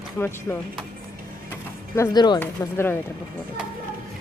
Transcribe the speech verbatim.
Смачно. На здоров'я, на здоров'я треба говорити.